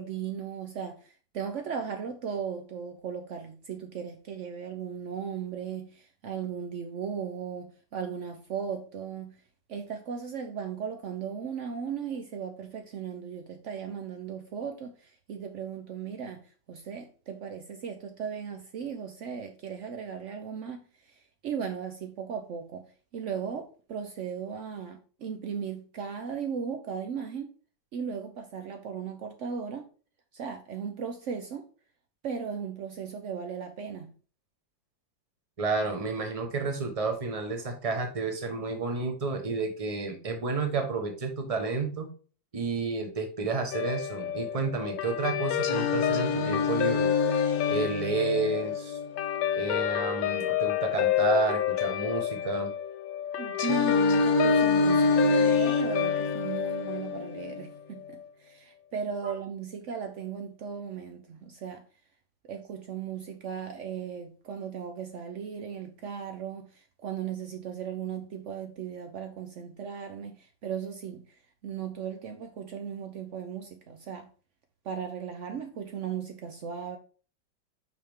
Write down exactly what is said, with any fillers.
vino, o sea, tengo que trabajarlo todo, todo, colocar, si tú quieres que lleve algún nombre, algún dibujo, alguna foto, estas cosas se van colocando una a una y se va perfeccionando. Yo te estaría mandando fotos y te pregunto, mira, José, ¿te parece si esto está bien así? José, ¿quieres agregarle algo más? Y bueno, así poco a poco. Y luego procedo a imprimir cada dibujo, cada imagen y luego pasarla por una cortadora. O sea, es un proceso, pero es un proceso que vale la pena. Claro, me imagino que el resultado final de esas cajas debe ser muy bonito y de que es bueno que aproveches tu talento y te inspires a hacer eso. Y cuéntame, ¿qué otra cosa te gusta hacer en tu tiempo libre? Eh, ¿lees? Eh, ¿te gusta cantar, escuchar música? No, no escucho música. La verdad que soy muy mala para leer. Pero la música la tengo en todo momento. O sea, escucho música eh, cuando tengo que salir en el carro, cuando necesito hacer algún tipo de actividad para concentrarme. Pero eso sí, no todo el tiempo escucho el mismo tipo de música. O sea, para relajarme escucho una música suave.